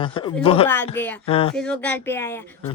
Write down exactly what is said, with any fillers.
फिर वो भाग गया, फिर वो घर पे आया।